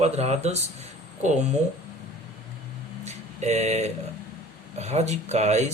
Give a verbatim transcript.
quadradas como é, radicais